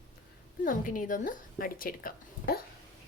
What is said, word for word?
നമുക്കിനി ഇതൊന്ന് അടിച്ചെടുക്കാം.